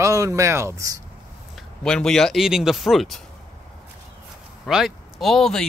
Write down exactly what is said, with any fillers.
own mouths when we are eating the fruit. Right? All these